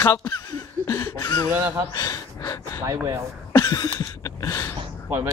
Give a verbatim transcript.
ครับผมดูแล้วนะครับไร้แววปล่อยไป